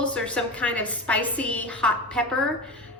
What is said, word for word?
or some kind of spicy hot pepper